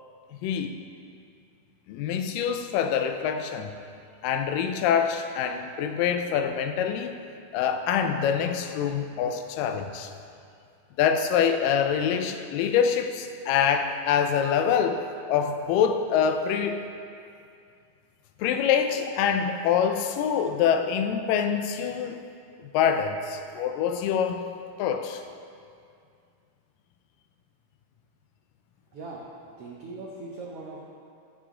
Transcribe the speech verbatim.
He misused for the reflection and recharged and prepared for mentally uh, and the next room of challenge. That's why uh, relation, leaderships act as a level of both uh, pre- privilege and also the impensive burdens. What was your thought? Yeah, thinking of future one of